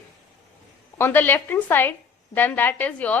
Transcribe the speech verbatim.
on the left hand side, then that is your